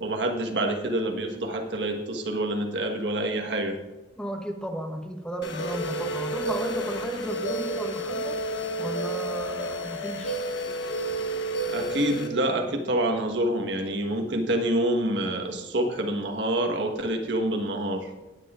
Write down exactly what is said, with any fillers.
وما حدش بعد كده لا بيفضى حتى لا يتصل ولا نتقابل ولا أي حاجة. آه أكيد طبعًا، أكيد، فده بيخلّينا نضبّطها. هتطلع قريب في الحجز الجاي كده والّا حاجة والّا ما فيش؟ أكيد لأ، أكيد طبعًا هازورهم، يعني ممكن تاني يوم الصبح بالنهار أو تالت يوم بالنهار.